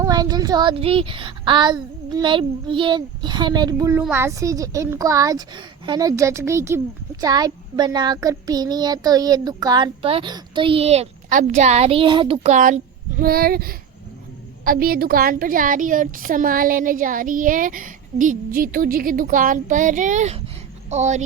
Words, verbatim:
Angel Chaudhary, आज मेरी ये है मेरी बुल्लू मासी, इनको आज है ना जच गई कि चाय बनाकर पीनी है, तो ये दुकान पर, तो ये अब जा रही है दुकान पर, अब ये दुकान पर जा रही है और सामान लेने जा रही है जीतू जी की दुकान पर। और